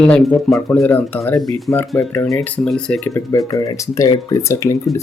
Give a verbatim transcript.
import ಮಾಡ್ಕೊಂಡಿದ್ದೀರಾ ಅಂತ ಅಂದರೆ beet mark by Praveen eights, ಸಿಮಲ್ಲಿ ಸೇಕೆ pick by Praveen eights ಅಂತ ಎರಡು ಪ್ರಿಸೆಟ್ ಲಿಂಕ್